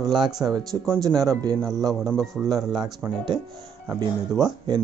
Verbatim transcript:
ரிலாக்ஸாக வச்சு கொஞ்ச நேரம் அப்படியே நல்லா உடம்பை ஃபுல்லாக ரிலாக்ஸ் பண்ணிவிட்டு அப்படியே மெதுவாக